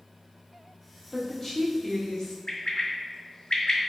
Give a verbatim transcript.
But the chief beauties